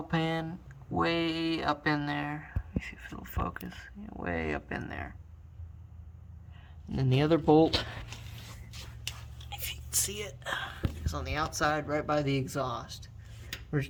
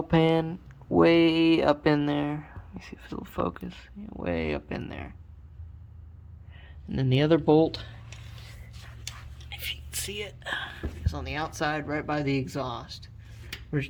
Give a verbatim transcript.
pan way up in there. Let me see if it'll focus. Way up in there. And then the other bolt, if you can see it, is on the outside right by the exhaust. We're